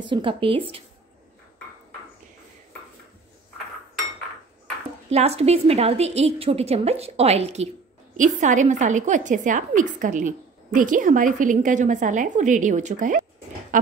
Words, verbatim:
लहसुन का paste, last में इसमें डाल दें एक छोटी चम्मच ऑयल की। इस सारे मसाले को अच्छे से आप मिक्स कर लें। देखिए हमारी फिलिंग का जो मसाला है वो रेडी हो चुका है।